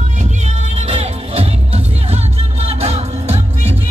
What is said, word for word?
(no speech)